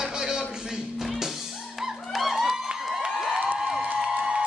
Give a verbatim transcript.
Biography.